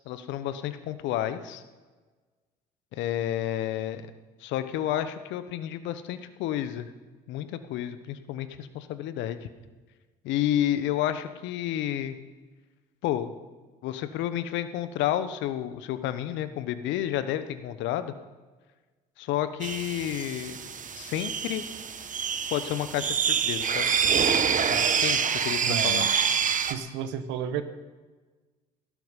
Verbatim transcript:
Elas foram bastante pontuais. É, Só que eu acho que eu aprendi bastante coisa, muita coisa, principalmente responsabilidade. E eu acho que, pô, você provavelmente vai encontrar o seu, o seu caminho, né, com o bebê, já deve ter encontrado. Só que sempre pode ser uma caixa de surpresa, sabe? Sempre você teria que vai falar. Isso que você falou é verdade.